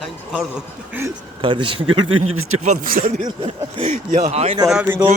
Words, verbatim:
Pardon. Kardeşim gördüğün gibi çöp atmışlar diyorlar. Ya aynen abi.